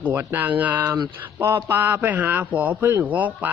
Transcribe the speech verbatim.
กวดนางงามปอปลาไปหาฝอพึ่งวอกปลา